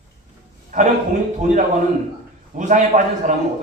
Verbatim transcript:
가령 돈이라고 하는 우상에 빠진 사람은